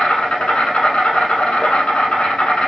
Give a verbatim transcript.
(no speech)